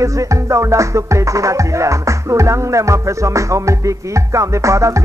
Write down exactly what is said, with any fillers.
It's written down that took place in a Chilean. Too long them a pressure me on me pick it. Come the father